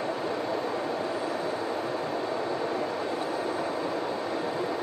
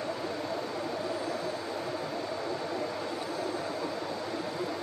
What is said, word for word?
(no speech)